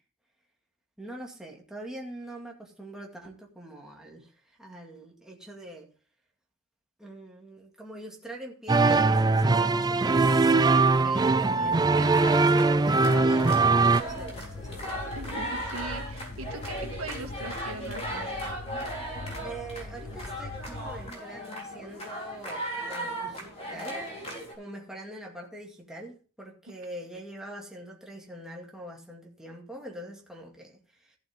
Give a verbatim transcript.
No lo sé, todavía no me acostumbro tanto como al, al hecho de mm, como ilustrar en ¿Y, y tú qué tipo de ilustración haces? Eh, ahorita estoy como entrando haciendo digital, como mejorando en la parte digital, porque ya llevaba haciendo tradicional como bastante tiempo, entonces como que